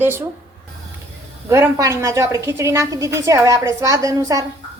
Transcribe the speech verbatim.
દેશું. ગરમ પાણીમાં જો આપણે ખીચડી નાખી દીધી છે. હવે આપણે સ્વાદ અનુસાર